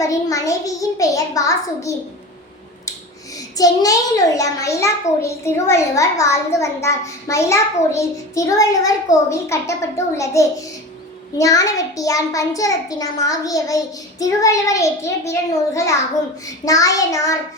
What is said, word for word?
இவரின் மனைவியின் பெயர் வாசுகி. சென்னையில் உள்ள மயிலாப்பூரில் திருவள்ளுவர் வாழ்ந்து வந்தார். மயிலாப்பூரில் திருவள்ளுவர் கோவில் கட்டப்பட்டு உள்ளது. ஞானவெட்டியான், பஞ்சரத்தினம் ஆகியவை திருவள்ளுவர் இயற்றிய பிற நூல்கள் ஆகும். நாயனார்